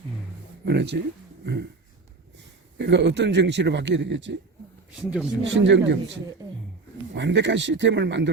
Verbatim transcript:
그렇지. 그러니까 어떤 정치를 바뀌어야 되겠지? 신정 정치. 신정 정치. 완벽한 시스템을 만들어.